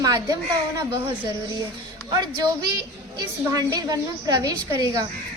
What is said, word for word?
माध्यम का होना बहुत ज़रूरी है। और जो भी इस भांडेर वन में प्रवेश करेगा